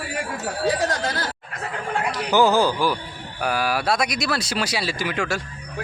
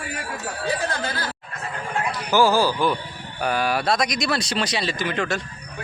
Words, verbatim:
हो हो हो दादा किती म्हशी म्हशी आणले तुम्ही टोटल?